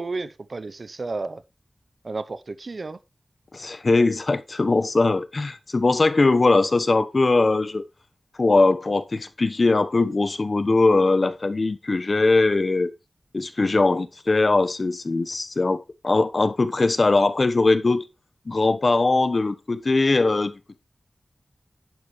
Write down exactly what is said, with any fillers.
oui, il faut pas laisser ça à à n'importe qui, hein. C'est exactement ça, ouais. C'est pour ça que voilà, ça c'est un peu euh, je, pour, euh, pour t'expliquer un peu grosso modo euh, la famille que j'ai et, et ce que j'ai envie de faire. C'est c'est c'est un, un, un peu près ça. Alors après, j'aurai d'autres grands-parents de l'autre côté, euh, du côté